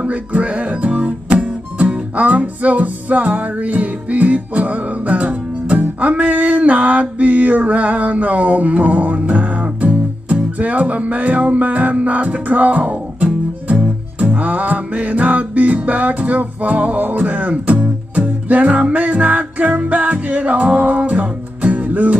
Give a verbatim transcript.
regret. I'm so sorry, people, that I may not be around no more now. Tell the mailman not to call. I may not be back till fall, and then I may not come back at all.